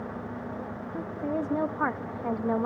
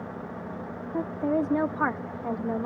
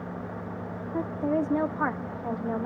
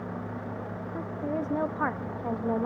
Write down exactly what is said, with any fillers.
There is no park and no